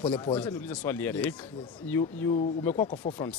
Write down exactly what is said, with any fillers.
pole pole. Acha niulize swali Eric. Yes, yes. You you umekuwa kwa forefront